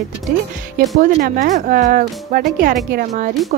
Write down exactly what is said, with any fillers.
எடுத்துட்டு எப்போது நம்ம வடைக்கு அரைக்கிற மாதிரி